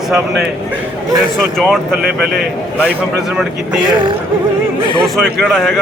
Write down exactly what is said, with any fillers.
ਸਾਹਿਬ ਨੇ ਤਿੰਨ ਸੌ ਚੌਂਹਠ ਥੱਲੇ ਪਹਿਲੇ ਲਾਈਫ ਇੰਪ੍ਰਿਜ਼ਨਮੈਂਟ ਕੀਤੀ ਹੈ। ਦੋ ਸੌ ਇੱਕ ਜਿਹੜਾ ਹੈਗਾ